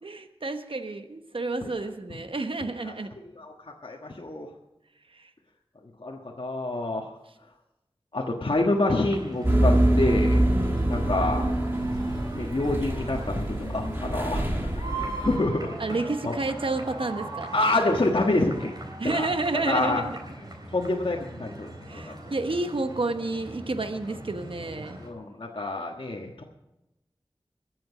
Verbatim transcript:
確かに、それはそうですじゃあ、ね。映画を抱えましょう。何かあるかな。あと、タイムマシーンを使って、なんか、ね、用心になった人とかかな。あ、歴史変えちゃうパターンですか。ああ、でもそれダメですよね。あとんでもないことになりそうです。いや、いい方向に行けばいいんですけどね。うん、なんかね、